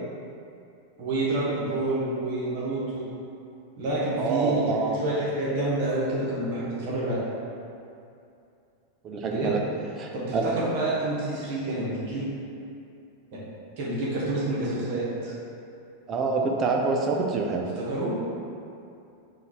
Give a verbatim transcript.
ودراجون بول وناروتو. لا كان في اه طبعا. شوية حاجات جامدة أوي كده كنا بنحب نتفرج عليها. كل حاجه كانت. بجد. طب تفتكر انا بقى ام بي سي ثري كان بيجيب كان بيجيب كرتون اسمه الجاسوسات؟ اه كنت عارفه بس ما كنتش بحبه. تفتكره؟